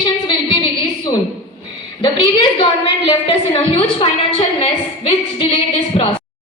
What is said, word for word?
will be released soon. The previous government left us in a huge financial mess which delayed this process.